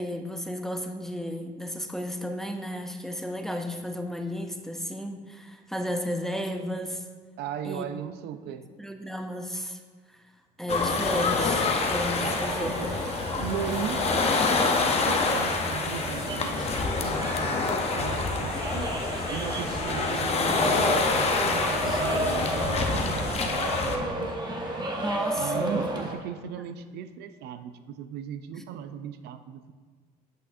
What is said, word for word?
Vocês gostam de, dessas coisas também, né? Acho que ia ser legal a gente fazer uma lista, assim, fazer as reservas Ah, eu e animo super. programas é, diferentes pra gente fazer. E aí, Aí a gente tem que ver psicologicamente para nossa, não ficar extremamente estressado. Tipo, se a gente nunca mais vai identificar